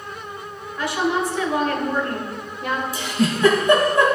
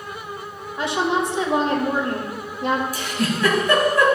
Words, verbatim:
I shall not stay long at Morton. Yeah.